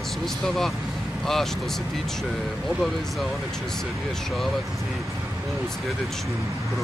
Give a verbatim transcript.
sustava, a što se tiče obaveza, one će se rješavati u sljedećim